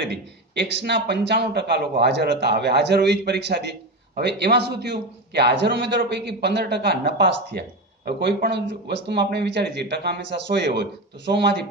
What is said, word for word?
X ना पंचाणु टका लोग हाजर हता। हवे हाजर होई ज परीक्षा दी। हवे एमां शुं थयुं के हाजर उमेदवारो पैकी पंदर टका नपास थया। हवे कोई पण वस्तुमां आपणे विचारीए छीए टका हमेशा सौ ए होय तो सौ मांथी